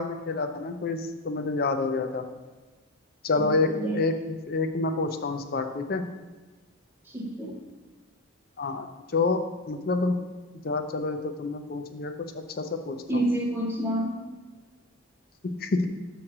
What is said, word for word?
में खेला था ना कोई, तो मुझे याद हो गया था। चलो एक एक एक मैं पूछता हूँ इस बार, ठीक है? ठीक है। हाँ, जो मतलब यार चलो ये तो तुमने पूछ लिया, कुछ अच्छा सा पूछता हूँ। इजी पूछना।